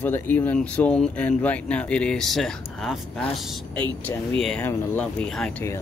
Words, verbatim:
for the evening song, and right now it is uh, half past eight and we are having a lovely hightail.